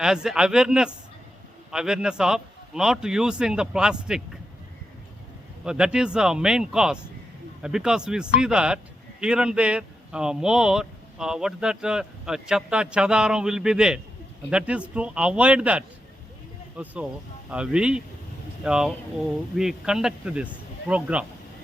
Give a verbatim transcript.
as awareness, awareness of not using the plastic. Uh, that is the main cause, uh, because we see that here and there uh, more uh, what is that uh, uh, chatta chadaram will be there. And that is to avoid that. So uh, we uh, we conduct this program.